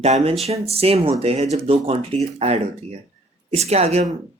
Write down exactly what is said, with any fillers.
Dimension same होते हैं जब दो क्वांटिटीज ऐड होती है। इसके आगे हम